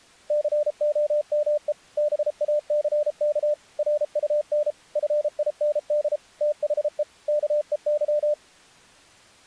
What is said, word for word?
(no speech)